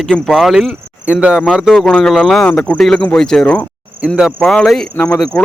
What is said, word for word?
கிடைக்கும் பாலில் இந்த மருத்துவ குணங்கள் எல்லாம் அந்த குட்டிகளுக்கும் போய் சேரும். இந்த பாலை நமது